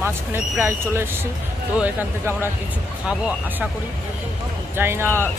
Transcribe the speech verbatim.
মাঝখানে প্রায় চলে এসেছি, তো এখান থেকে আমরা কিছু খাবো আশা করি, জানি না